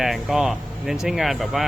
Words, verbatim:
แดงก็เน้นใช้งานแบบว่า